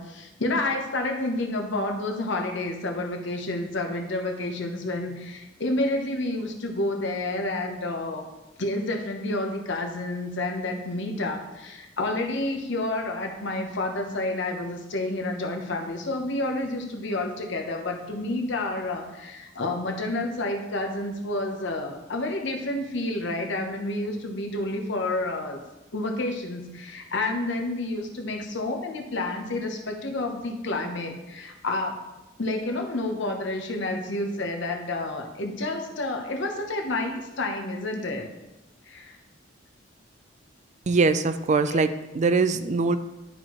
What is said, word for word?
You know, I started thinking about those holidays, summer vacations or winter vacations, when immediately we used to go there and uh, yes, definitely all the cousins and that meetup. Already here at my father's side, I was staying in a joint family, so we always used to be all together. But to meet our uh, uh, maternal side cousins was uh, a very different feel, right? I mean, we used to meet only for uh, vacations, and then we used to make so many plans irrespective of the climate. Uh, like you know, no botheration, as you said, and uh, it just uh, it was such a nice time, isn't it? Yes, of course. Like there is no